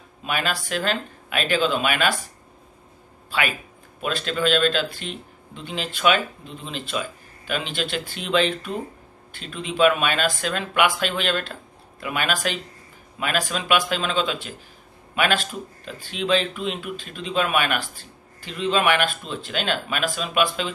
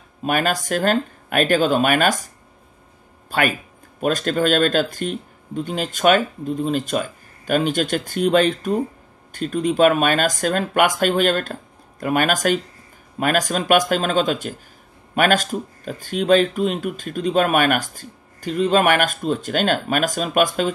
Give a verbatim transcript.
Minus seven আর এটা কত minus five. পরের স্টেপে হয়ে যাবে এটা থ্রি দু তিনের ছয় দু দুগুণের ছয়, তার নিচে হচ্ছে three by two three to the power minus seven plus five হয়ে যাবে এটা। তাহলে minus five minus seven plus five মানে কত হচ্ছে মাইনাস টু, তা three by two into three to the power minus three three to the power minus two হচ্ছে, তাই না? Minus seven plus five